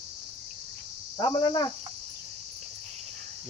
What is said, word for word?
Tama na na.